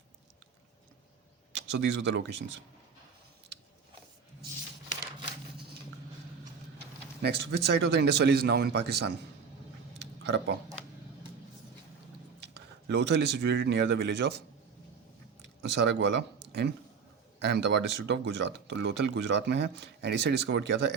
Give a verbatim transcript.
So these were the locations. Next, which site of the Indus Valley is now in Pakistan? Harappa. Lothal is situated near the village of Saragwala in Ahmedabad district of Gujarat. तो लोथल गुजरात में है and इसे discover किया था